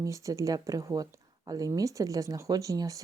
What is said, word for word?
місце для пригод, але й місце для знаходження